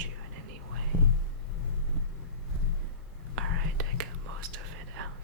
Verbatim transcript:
you in any way. Alright, I got most of it out.